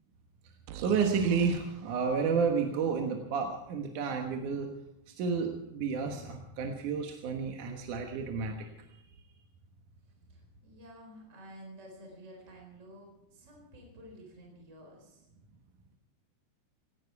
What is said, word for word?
So basically, uh, wherever we go in the pa- in the time, we will still be us, uh, confused, funny, and slightly dramatic. Yeah, and that's a real time loop. Some people different years.